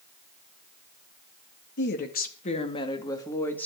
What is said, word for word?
He had experimented with Lloyd's